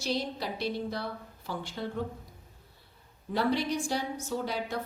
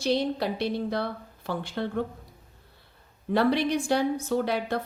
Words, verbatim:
chain containing the functional group. Numbering is done so that the